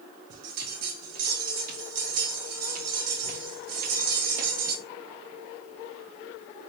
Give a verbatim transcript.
(no speech)